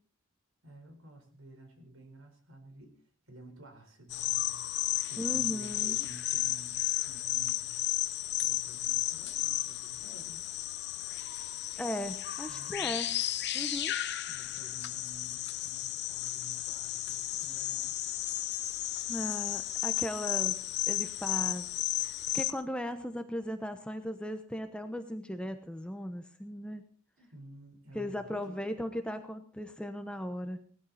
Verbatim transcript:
É, eu gosto dele, acho ele bem engraçado. Ele, ele é muito ácido. Uhum. É, acho que é. Uhum. Ah, aquelas. Ele faz. Porque quando é essas apresentações, às vezes tem até umas indiretas, zonas, assim, né? Hum, Que eu eles nunca vi. aproveitam o que está acontecendo na hora.